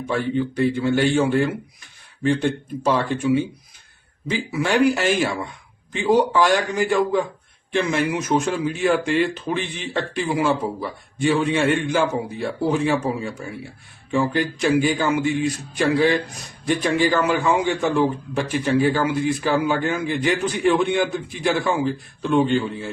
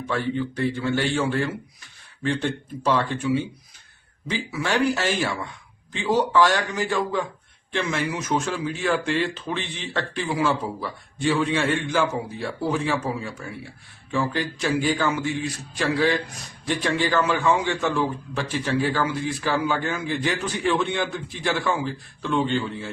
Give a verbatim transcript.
ਪਾਈ ਵੀ ਉੱਤੇ ਜਿਵੇਂ ਲਈ ਆਉਂਦੇ ਇਹਨੂੰ ਵੀ ਉੱਤੇ ਪਾ ਕੇ ਚੁੰਨੀ, ਵੀ ਮੈਂ ਵੀ ਐਂ ਹੀ ਆਵਾਂ। ਵੀ ਉਹ ਆਇਆ ਕਿਵੇਂ ਜਾਊਗਾ ਕਿ ਮੈਨੂੰ ਸੋਸ਼ਲ ਮੀਡੀਆ ਤੇ ਥੋੜੀ ਜੀ ਐਕਟਿਵ ਹੋਣਾ ਪਊਗਾ। ਜਿਹੋ ਜਿਹੀਆਂ ਇਹ ਰੀਲਾਂ ਪਾਉਂਦੀ ਆ ਉਹੋ ਜਿਹੀਆਂ ਪਾਉਣੀਆਂ ਪੈਣੀਆਂ, ਕਿਉਂਕਿ ਚੰਗੇ ਕੰਮ ਦੀ ਰੀਸ, ਚੰਗੇ ਜੇ ਚੰਗੇ ਕੰਮ ਦਿਖਾਓਗੇ ਤਾਂ ਲੋਕ ਬੱਚੇ ਚੰਗੇ ਕੰਮ ਦੀ ਰੀਸ ਕਰਨ ਲੱਗ ਜਾਣਗੇ। ਜੇ ਤੁਸੀਂ ਇਹੋ ਜਿਹੀਆਂ ਚੀਜ਼ਾਂ ਦਿਖਾਓਗੇ ਤਾਂ ਲੋਕ ਇਹੋ ਜਿਹੀਆਂ